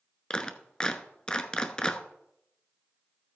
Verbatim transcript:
(no speech)